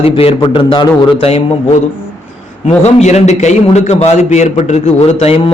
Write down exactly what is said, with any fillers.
பாதிப்பு ஏற்பட்டிருந்தாலும் ஒரு தயமும் போதும். முகம் இரண்டு கை முழுக்க பாதிப்பு ஏற்பட்டிருக்கு, ஒரு தயமும்